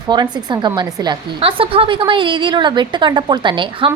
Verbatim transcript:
Forensic സംഘം മനസ്സിലാക്കി. അസ്വാഭാവികമായ രീതിയിലുള്ള വെട്ട് കണ്ടപ്പോൾ തന്നെ